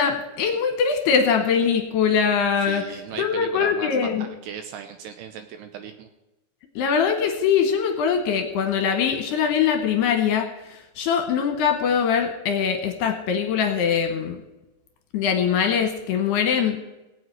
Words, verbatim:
Es muy triste esa película. Sí, no hay Yo me película acuerdo más que fatal que esa en, sen- en sentimentalismo. la verdad que sí, yo me acuerdo que cuando la vi, yo la vi en la primaria, yo nunca puedo ver eh, estas películas de, de animales que mueren.